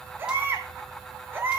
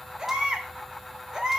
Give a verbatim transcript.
(no speech)